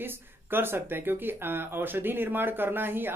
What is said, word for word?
कर सकते हैं, क्योंकि औषधि निर्माण करना ही